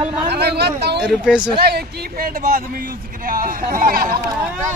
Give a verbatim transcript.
रुपये की पेट बाद में यूज कर